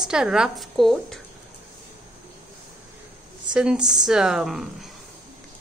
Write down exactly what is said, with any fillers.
just a rough coat, since um,